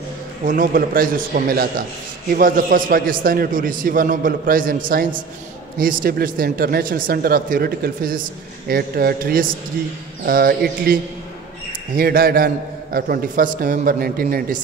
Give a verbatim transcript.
वो Nobel prize उसको मिला था. He was the first Pakistani to receive a Nobel Prize in Science. He established the International Center of Theoretical Physics at uh, Trieste, uh, Italy. He died on uh, twenty-first November nineteen ninety-six.